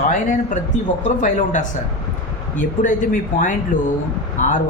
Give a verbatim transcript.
Join అయిన ప్రతి ఒక్కరూ ఫైవ్లో ఉంటారు సార్. ఎప్పుడైతే మీ పాయింట్లు ఆరు